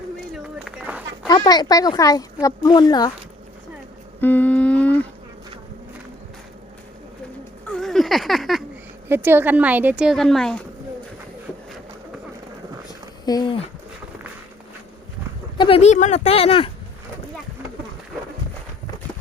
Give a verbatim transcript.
ไม่รู้เหมือนกันถ้าไปไปกับใครกับมนเหรอใช่อืมเดี๋ยวเจอกันใหม่เดี๋ยวเจอกันใหม่เฮ้แล้วไปบีบมันละแตะนะ